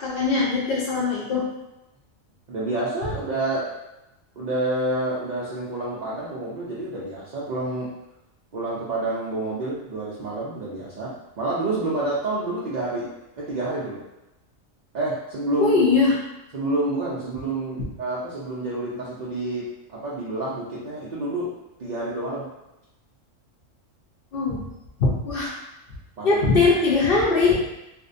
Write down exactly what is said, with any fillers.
Kakaknya nyetir selama itu? Udah biasa, udah udah udah sering pulang ke Padang bawa mobil, jadi udah biasa pulang pulang ke Padang bawa mobil dua hari semalam, udah biasa. Malah dulu sebelum ada tol dulu tiga hari, eh tiga hari dulu. Eh sebelum Oh iya. sebelum bukan sebelum apa sebelum jalur lintas itu di apa dibelah bukitnya itu dulu tiga hari doang. Oh, wah, Pakai nyetir tiga hari.